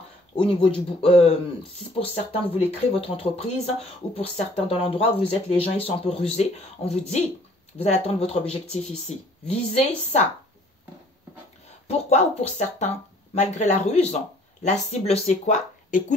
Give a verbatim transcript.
au niveau du... Euh, si pour certains, vous voulez créer votre entreprise, ou pour certains, dans l'endroit où vous êtes, les gens, ils sont un peu rusés. On vous dit, vous allez atteindre votre objectif ici. Visez ça. Pourquoi? Ou pour certains, malgré la ruse, la cible, c'est quoi? Écoutez.